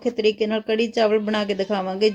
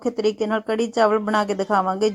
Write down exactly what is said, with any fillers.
ਤਰੀਕੇ ਨਾਲ ਕੜੀ ਚਾਵਲ ਬਣਾ ਕੇ ਦਿਖਾਵਾਂਗੇ।